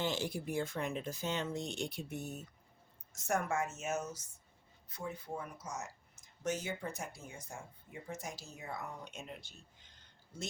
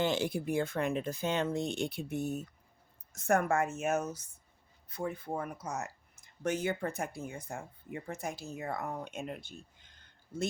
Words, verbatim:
It could be a friend of the family. It could be somebody else. forty-four on the clock. But you're protecting yourself. You're protecting your own energy.